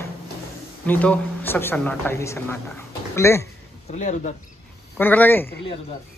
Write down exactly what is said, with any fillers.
नहीं तो सब सन्नाटा ही सन्नाटा। ले यार उधर कौन कर रहा है?